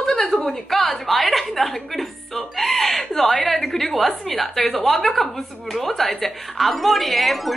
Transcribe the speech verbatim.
서점에서 보니까 지금 아이라인을 안 그렸어. 그래서 아이라인을 그리고 왔습니다. 자, 그래서 완벽한 모습으로 자 이제 앞머리에 볼